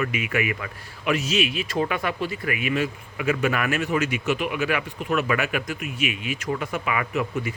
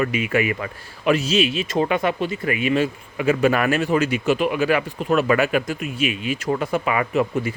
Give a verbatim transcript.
और डी का ये पार्ट, और ये ये छोटा सा आपको दिख रहा है, ये मैं अगर बनाने में थोड़ी दिक्कत हो, अगर आप इसको थोड़ा बड़ा करते तो ये ये छोटा सा पार्ट तो आपको दिख